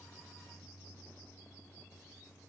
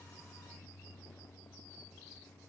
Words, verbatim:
(no speech)